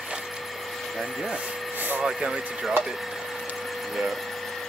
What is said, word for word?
And yeah. Oh, I can't wait to drop it. Yeah.